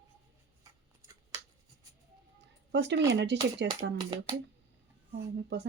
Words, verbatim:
First మీ energy check చేస్తానండి. Okay, మీ person